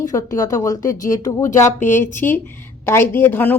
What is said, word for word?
সত্যি কথা বলতে যেটুকু যা পেয়েছি তাই দিয়ে ধন